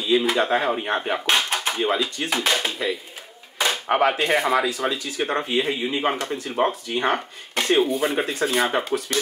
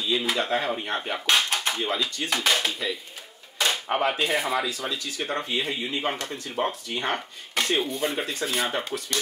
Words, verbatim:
ये मिल जाता है और यहाँ पे आपको ये वाली चीज़ मिल जाती है। अब आते हैं हमारे इस वाली चीज़ की तरफ। ये है यूनिकॉर्न का पेंसिल बॉक्स। जी हाँ, इसे ओपन करते के साथ यहाँ पे आपको स्पेस